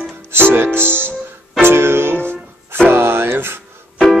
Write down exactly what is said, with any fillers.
six, two, five,